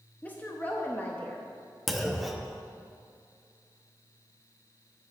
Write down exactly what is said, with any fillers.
Mister Rowan, my dear.